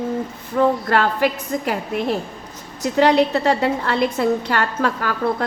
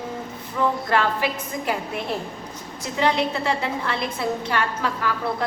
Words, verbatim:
Infographics कहते हैं। चित्रालेख तथा दंड आलेख संख्यात्मक आंकड़ों का